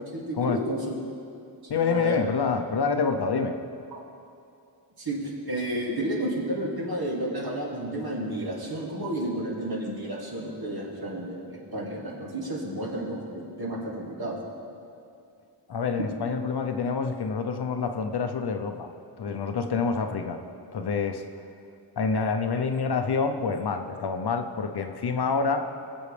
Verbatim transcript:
¿Cómo es? Dime, dime, dime, perdona, perdona que te he cortado, dime. Sí, eh, quería consultar el tema de lo que has hablado, el tema de inmigración. ¿Cómo viene con el tema de inmigración ustedes allá en España? En las noticias se muestran como que el tema está complicado. A ver, en España el problema que tenemos es que nosotros somos la frontera sur de Europa. Entonces nosotros tenemos África. Entonces, a nivel de inmigración, pues mal, estamos mal, porque encima ahora